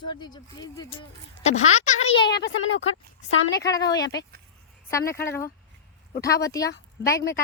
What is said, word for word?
छोड़ दीजिए प्लीज दीदी। तो भाग कहाँ रही है? यहाँ पे सामने होकर सामने खड़ा रहो, यहाँ पे सामने खड़ा रहो। उठाओ बतिया बैग में।